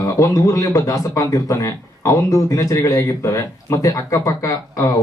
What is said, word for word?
ಒಂದ್ ಊರಲ್ಲಿ ಒಬ್ಬ ದಾಸಪ್ಪ ಅಂತ ಇರ್ತಾನೆ, ಅವಂದು ದಿನಚರಿಗಳೇ ಆಗಿರ್ತವೆ. ಮತ್ತೆ ಅಕ್ಕಪಕ್ಕ